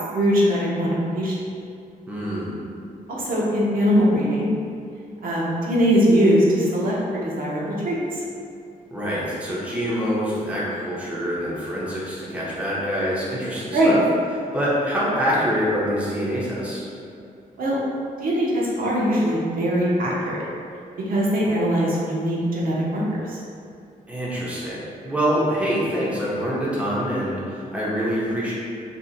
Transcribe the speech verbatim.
evolutionary modification. Also, in animal breeding, um, D N A is used to select for desirable traits. Right. Well, D N A tests are usually very accurate because they analyze unique genetic markers.